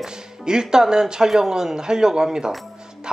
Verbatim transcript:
일단은 촬영은 하려고 합니다.